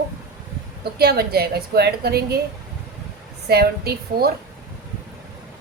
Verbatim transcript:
तो क्या बन जाएगा, इसको ऐड करेंगे सेवेंटी फोर